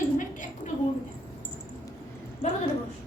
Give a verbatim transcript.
একটু বলো কেটে বস